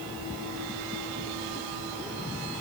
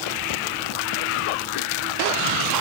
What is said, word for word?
(no speech)